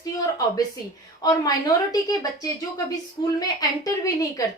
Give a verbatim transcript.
और ओबीसी और माइनॉरिटी के बच्चे जो कभी स्कूल में एंटर भी नहीं करते